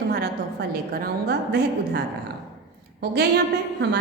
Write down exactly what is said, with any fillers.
तुम्हारा तोहफा लेकर आऊँगा, वह उधार रहा। हो गया यहाँ पे हमारा